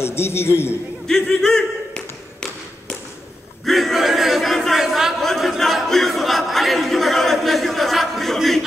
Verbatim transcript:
Diffie Green. Diffie Green. Green for the hands, good friends, hot, one, two, three, we use a lot. I didn't give a girl a flesh, you the shot, we will be.